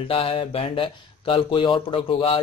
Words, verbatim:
है, बैंड है, कल कोई और प्रोडक्ट होगा।